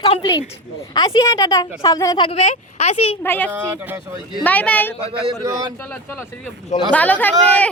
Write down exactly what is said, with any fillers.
Complete. আসি, হ্যাঁ tata, সাবধানে থাকবে। আসি ভাই, আসছি, বাই বাই, ভালো থাকবে।